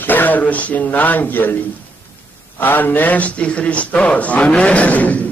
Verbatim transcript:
χέρουσιν άγγελοι, Ανέστη Χριστός. Ανέστη.